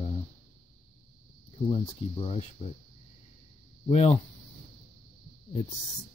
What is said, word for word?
uh, Kolinsky brush, but well, it's